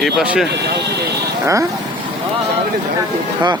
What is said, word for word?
এই পাশে হ্যাঁ হ্যাঁ